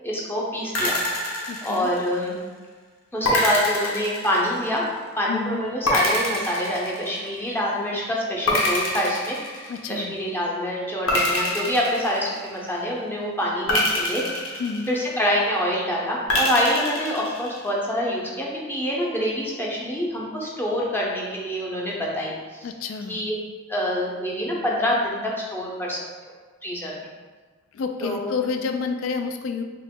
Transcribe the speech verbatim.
इसको पीस लिया ओके। और उसके बाद उन्होंने पानी लिया। पानी में हुँ। उन्होंने सारे मसाले डाले, कश्मीरी लाल मिर्च का स्पेशल रोल था इसमें। अच्छा। कश्मीरी लाल मिर्च और धनिया जो भी आपके सारे सूखे मसाले हैं उन्होंने वो पानी में छीले। हुँ। फिर से कढ़ाई में ऑयल डाला और ऑयल उन्होंने ऑफ कोर्स बहुत सारा यूज़ किया क्योंकि ये ना ग्रेवी स्पेशली हमको स्टोर करने के लिए उन्होंने बताई अच्छा। कि अ, ग्रेवी ना पंद्रह दिन तक स्टोर कर सकते हो फ्रीज़र में। ओके, तो तो फिर जब मन करे हम उसको यू